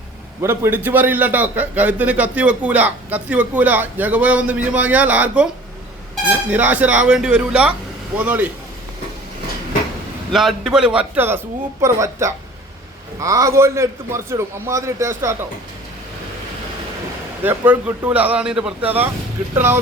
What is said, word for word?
ഇവിടെ പിടിച്ചു പറയില്ല കേട്ടോ, കഴുത്തിന് കത്തി വെക്കൂല, കത്തി വെക്കൂല. ജഗബോയ വന്ന് മീൻ വാങ്ങിയാൽ ആർക്കും നിരാശരാവേണ്ടി വരൂല. പോന്നോളി. അടിപൊളി വറ്റതാ, സൂപ്പർ വറ്റ. ആഗോലിനെ എടുത്ത് മറിച്ചിടും, അമ്മാതിരി ടേസ്റ്റ് ആട്ടോ. ഇത് എപ്പോഴും കിട്ടൂല, അതാണ് ഇതിൻ്റെ പ്രത്യേകത. കിട്ടണ